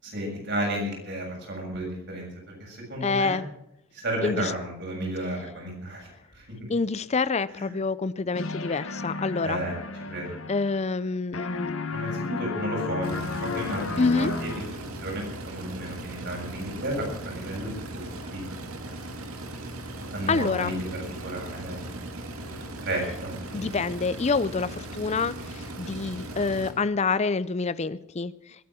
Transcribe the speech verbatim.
Se Italia e Inghilterra c'hanno un po' di differenze, perché secondo Eh, me ci sarebbe Inghil tanto da migliorare qua in Italia, quindi Inghilterra è proprio completamente diversa. Allora, Eh, ci credo. ehm Innanzitutto non lo so, so che è una Mh-mh. malattie che sicuramente sono venute anche in Italia. In Inghilterra a livello di costi hanno Allora dei particolare prezzo. Dipende. Io ho avuto la fortuna di, uhm, andare nel duemilaventi